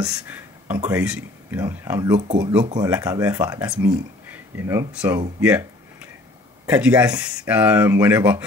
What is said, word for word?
I'm crazy, you know. I'm loco, loco la cabeza. That's me, you know. So yeah, catch you guys um, whenever.